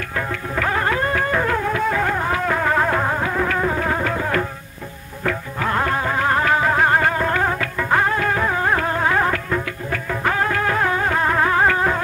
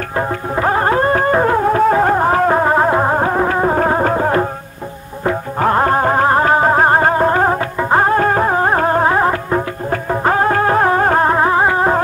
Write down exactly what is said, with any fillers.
(no speech)